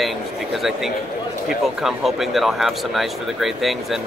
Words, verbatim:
things, because I think people come hoping that I'll have some nice for the great things, and